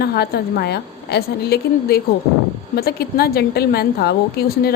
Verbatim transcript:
हाथ आजमाया, ऐसा नहीं। लेकिन देखो मतलब कितना जेंटलमैन था वो कि उसने